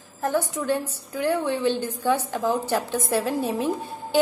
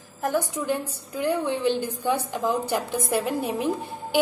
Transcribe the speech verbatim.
Hello students, today we will discuss about chapter seven naming